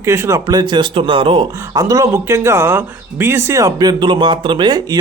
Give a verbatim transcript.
application apply చేస్తున్నారో అందులో ముఖ్యంగా బీసీ అభ్యర్థులు మాత్రమే